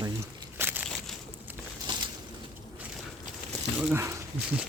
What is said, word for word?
बघा